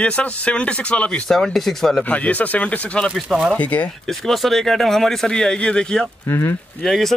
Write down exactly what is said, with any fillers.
ये सर छिहत्तर वाला पीस, छिहत्तर वाला पीस। हाँ, ये सर छिहत्तर वाला पीस था हमारा। ठीक है। इसके बाद सर एक आइटम हमारी सर ये आएगी, ये देखिए आप, ये आएगी सर